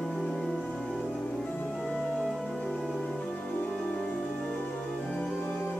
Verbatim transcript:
(no speech)